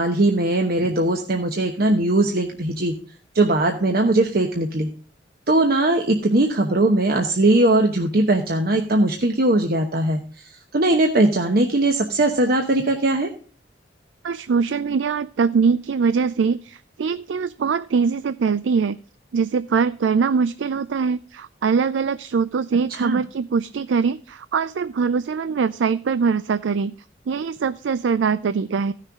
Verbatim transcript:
हाल ही में मेरे दोस्त ने मुझे एक ना न्यूज़ लिंक भेजी जो बाद में ना मुझे फेक निकली। तो ना इतनी खबरों में असली और झूठी पहचानना इतना मुश्किल क्यों हो जाता है? तो ना इन्हें पहचानने के लिए सबसे असरदार तरीका क्या है? और सोशल मीडिया और तकनीक की वजह से फेक न्यूज़ बहुत तेजी से फैलती है, जिसे फर्क करना मुश्किल होता है। अलग-अलग स्रोतों से अच्छा। खबर की पुष्टि करें और सिर्फ भरोसेमंद वेबसाइट पर भरोसा करें। यही सबसे असरदार तरीका है।